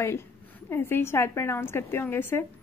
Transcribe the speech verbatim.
Oil, ऐसे ही शायद pronounce करते होंगे इसे।